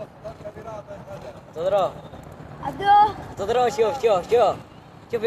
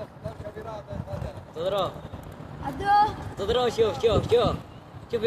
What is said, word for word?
انتظروه انتظروه شوف شوف شوف